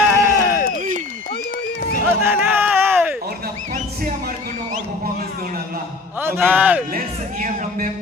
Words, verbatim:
ಅವ್ರನ್ನ ಪರಿಚಯ ಮಾಡ್ಕೊಂಡು ಅವ್ರ ಪರ್ಫಾರ್ಮೆನ್ಸ್ ನೋಡಲ್ಲ. Let's hear from them.